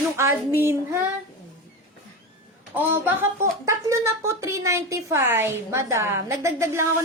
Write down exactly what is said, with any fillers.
Nung admin, ha? O, baka po, tatlo na po, three ninety-five, madam. Nagdagdag lang ako